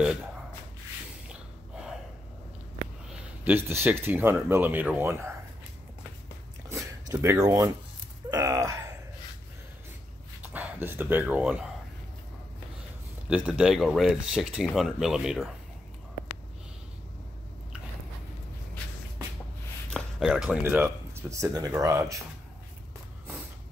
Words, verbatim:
Good. This is the sixteen hundred millimeter one. It's the bigger one. Uh, this is the bigger one. This is the Dago Red sixteen hundred millimeter. I gotta clean it up. It's been sitting in the garage.